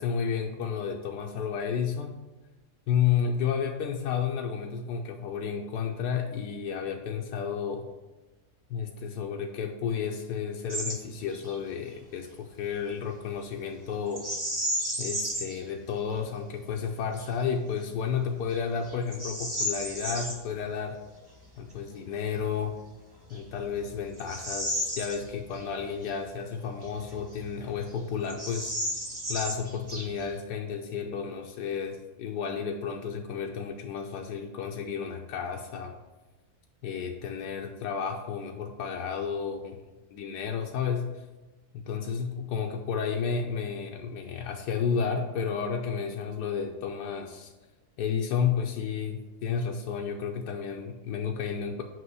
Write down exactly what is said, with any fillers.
muy bien con lo de Thomas Alva Edison. Mm, yo había pensado en argumentos como que a favor y en contra y había pensado este, sobre qué pudiese ser beneficioso de, de escoger el reconocimiento este, de todos, aunque fuese farsa, y pues bueno, te podría dar, por ejemplo, popularidad, te podría dar pues dinero, eh, tal vez ventajas. Ya ves que cuando alguien ya se hace famoso tiene, o es popular, pues las oportunidades caen del cielo, no sé, igual y de pronto se convierte mucho más fácil conseguir una casa, eh, tener trabajo mejor pagado, dinero, ¿sabes? Entonces, como que por ahí me, me, me hacía dudar, pero ahora que mencionas lo de Thomas Edison, pues sí, tienes razón, yo creo que también vengo cayendo en cuenta